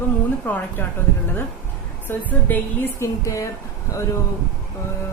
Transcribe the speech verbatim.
മൂന്ന് പ്രോഡക്റ്റ് ആട്ടോ ഇതിലുള്ളത്. So it's daily skin care ഒരു